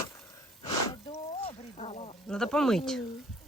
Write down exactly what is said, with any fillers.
Добрий, добрий. Надо помыть.